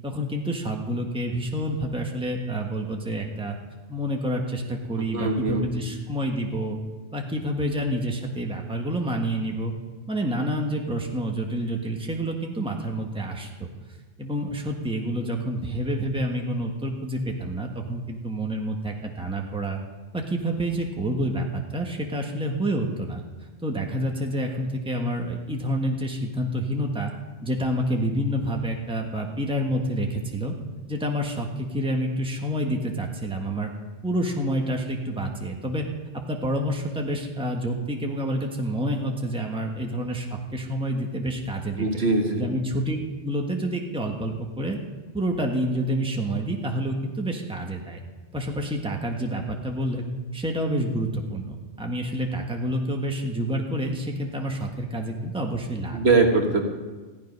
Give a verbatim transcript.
তখন কিন্তু শখগুলোকে ভীষণভাবে আসলে আ বলব যে একটা মনে করার চেষ্টা করি বা হুম, হুম। কিভাবে যে সময় দিব বা কিভাবে যা নিজের সাথে এই ব্যাপারগুলো মানিয়ে নিব। মানে নানান যে প্রশ্ন জটিল, জটিল সেগুলো কিন্তু মাথার মধ্যে আসতো। এবং সত্যি এগুলো যখন ভেবে, ভেবে আমি কোনো উত্তর খুঁজে পেতাম না, তখন কিন্তু মনের মধ্যে একটা টানাপোড়া বা কিভাবে যে করব এই ব্যাপারটা সেটা আসলে হয়ে উঠতো না। তো দেখা যাচ্ছে যে এখন থেকে আমার এই ধরনের যে সিদ্ধান্তহীনতা যেটা আমাকে বিভিন্নভাবে একটা বা পীড়ার মধ্যে রেখেছিল, যেটা আমার শখকে ঘিরে আমি একটু সময় দিতে চাচ্ছিলাম। আমার পুরো সময়টা আসলে একটু বাঁচিয়ে। তবে আপনার পরামর্শটা বেশ আ যৌক্তিক এবং আমার কাছে মনে হচ্ছে যে আমার এই ধরনের শখকে সময় দিতে বেশ কাজে দিবে। জি, জি। যে আমি ছুটিগুলোতে যদি একটু অল্প, অল্প করে পুরোটা দিন যদি আমি সময় দিই তাহলেও কিন্তু বেশ কাজে দেয়। পাশাপাশি টাকার যে ব্যাপারটা বললেন সেটাও বেশ গুরুত্বপূর্ণ। আমি আসলে টাকাগুলোকেও বেশ জোগাড় করে সেক্ষেত্রে আমার শখের কাজে কিন্তু অবশ্যই লাগবে। ব্যয় করতে